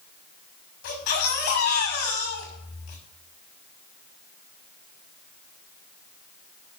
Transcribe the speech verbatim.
(no speech)